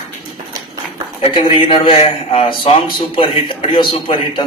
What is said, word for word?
ಯಾಕಂದ್ರೆ ಈ ನಡುವೆ song super hit, audio super hit